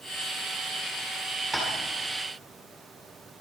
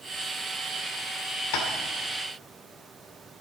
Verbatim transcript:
(no speech)